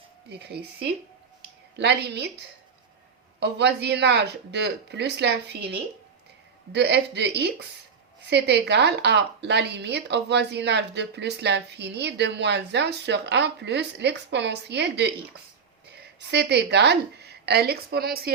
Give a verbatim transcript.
J'écris ici. La limite au voisinage de plus l'infini de f de x, c'est égal à la limite au voisinage de plus l'infini de moins un sur un plus l'exponentielle de x. C'est égal à l'exponentielle